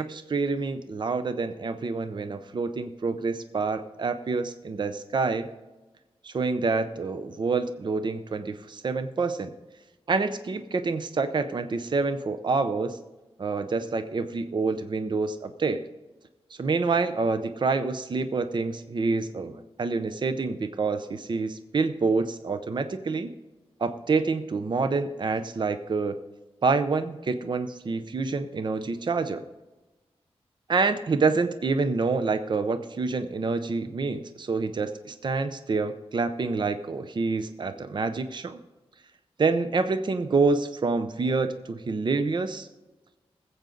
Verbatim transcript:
screaming louder than everyone when a floating progress bar appears in the sky, showing that uh, world loading twenty-seven percent. And it's keep getting stuck at twenty-seven for hours, uh, just like every old Windows update. So meanwhile, uh, the cryo sleeper thinks he is uh, hallucinating because he sees billboards automatically updating to modern ads like uh, buy one get one free fusion energy charger. And he doesn't even know like uh, what fusion energy means, so he just stands there clapping like oh, he is at a magic show. Then everything goes from weird to hilarious.